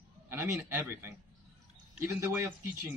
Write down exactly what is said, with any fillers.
And I mean everything. Even the way of teaching